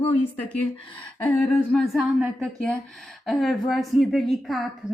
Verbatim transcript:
Jest takie rozmazane, takie właśnie delikatne.